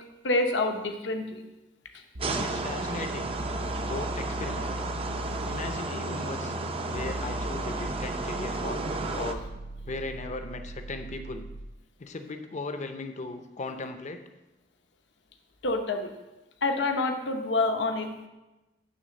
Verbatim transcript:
plays out differently. Fascinating thought experiment. Imagine a universe where I choose between ten careers or where I never met certain people. It's a bit overwhelming to contemplate. Totally. I try not to dwell on it